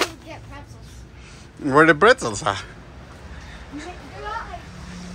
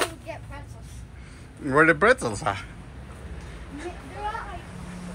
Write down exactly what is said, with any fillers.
to get pretzels. Where are the pretzels at?